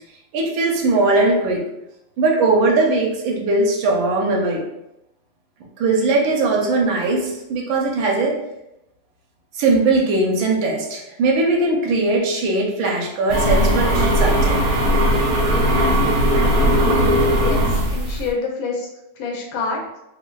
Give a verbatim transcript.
It feels small and quick, but over the weeks it builds strong memory. Quizlet is also nice because it has a simple games and test. Maybe we can create shade flashcards sets for each subject. Yes, and share the flash, flashcards.